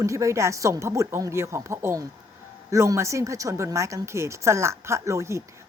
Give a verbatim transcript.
คุณทิพยดาส่งพระบุตรองค์เดียวของพระองค์ลงมาสิ้นพระชนม์บนไม้กางเขนสละพระโลหิต